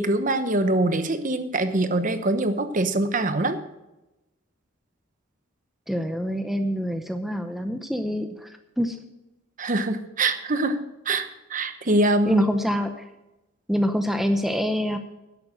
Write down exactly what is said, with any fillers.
cứ mang nhiều đồ để check-in, tại vì ở đây có nhiều góc để sống ảo lắm. Trời ơi, em lười sống ảo lắm chị. Thì um, Nhưng mà không sao. Nhưng mà không sao, em sẽ